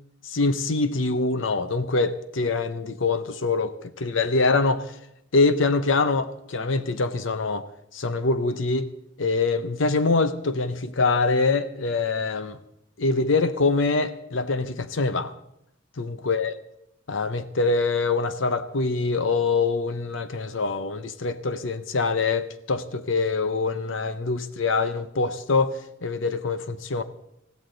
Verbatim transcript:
SimCity uno, dunque ti rendi conto solo che, che livelli erano e piano piano chiaramente i giochi sono, sono evoluti e mi piace molto pianificare ehm, e vedere come la pianificazione va. Dunque, eh, mettere una strada qui o un, che ne so, un distretto residenziale piuttosto che un'industria in un posto e vedere come funziona.